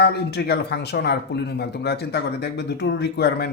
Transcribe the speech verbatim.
integral function আর polynomial তোমরা চিন্তা করে দেখবে দুটোর রিকোয়ারমেন্ট